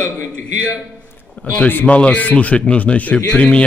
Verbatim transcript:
То есть мало слушать, нужно еще применять.